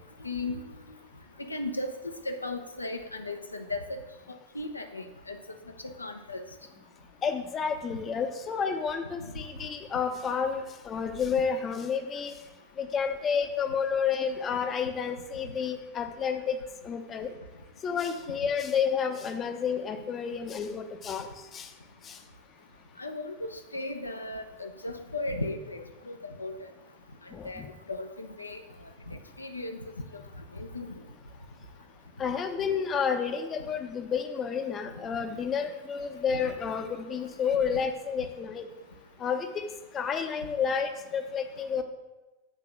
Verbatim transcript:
We we can just step outside and it's a desert or heat again. It's a, such a contrast. Exactly. Also, I want to see the uh, farm uh, Jumeirah. Maybe we can take a monorail or ride and see the Atlantics Hotel. So I hear they have amazing aquarium and water parks. I want to stay there uh, just for a day to explore the hotel and then Dolphin Bay uh, experiences look amazing. I have been uh, reading about Dubai Marina. Uh, dinner cruise there uh, would be so relaxing at night, uh, with its skyline lights reflecting